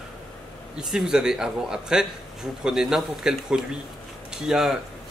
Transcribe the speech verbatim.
Ici, vous avez avant, après. Vous prenez n'importe quel produit qui a